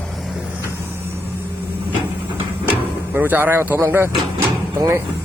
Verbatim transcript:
ไม่รู้จะอะไรมาถมหลังเด้อตรงนี้